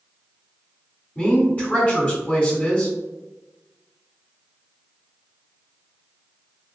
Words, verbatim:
Mean, treacherous place it is.